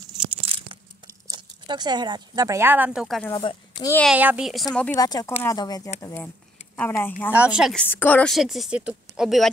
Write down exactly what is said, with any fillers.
Kto chce hrať? Dobre, ja vám to ukážem, lebo nie, ja by, som obyvateľ Konradoviec, ja to viem. Dobre, ja ale však to... skoro všetci ste tu obyvateľ